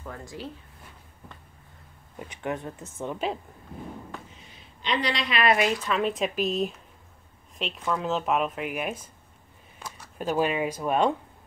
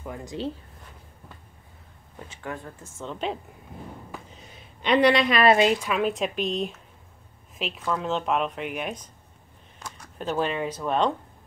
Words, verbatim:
onesie, which goes with this little bib. And then I have a Tommee Tippee fake formula bottle for you guys for the winter as well.